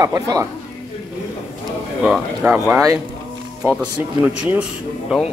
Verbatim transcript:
Ah, pode falar. Ó, já vai. Falta cinco minutinhos. Então